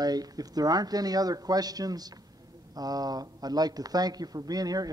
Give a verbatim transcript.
I, if there aren't any other questions, uh, I'd like to thank you for being here.